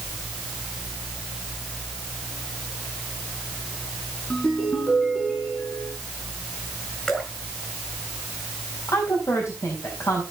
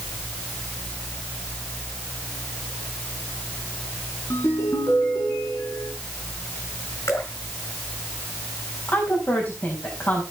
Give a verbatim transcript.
I prefer to think that conflict